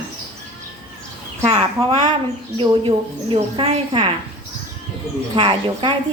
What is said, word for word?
ค่ะเพราะว่ามันอยู่อยู่อยู่ใกล้ค่ะค่ะอยู่ใกล้ที่